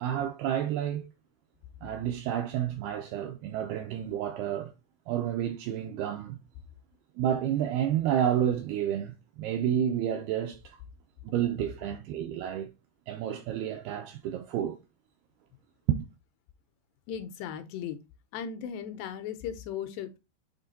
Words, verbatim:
I have tried like uh, distractions myself, you know, drinking water or maybe chewing gum. But in the end, I always give in. Maybe we are just built differently, like emotionally attached to the food. Exactly. And then there is a social